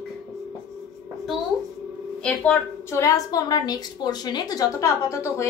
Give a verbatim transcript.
Two. এরপর চলে আসবো আমরা নেক্সট পোর্শনে। তো যতটা আপাতত হয়ে